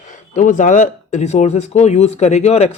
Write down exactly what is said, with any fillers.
तो वो ज़्यादा रिसोर्सेज को यूज़ करेगी और